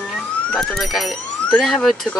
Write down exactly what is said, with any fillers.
About to look at it. Didn't have a to-go